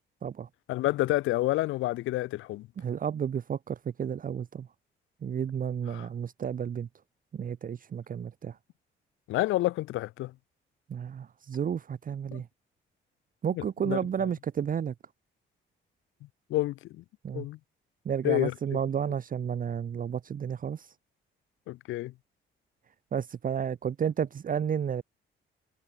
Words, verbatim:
طبعا. المادة تأتي أولا وبعد كده يأتي الحب. الأب بيفكر في كده الأول طبعا، يضمن مستقبل بنته إن هي تعيش في مكان مرتاح. مع إني والله كنت بحبها. آه، الظروف هتعمل إيه؟ ممكن يكون نعم. ربنا مش كاتبها لك. ممكن آه. ممكن. نرجع خير بس خير. لموضوعنا عشان ما نلخبطش الدنيا خالص. أوكي. بس فأنا كنت أنت بتسألني إن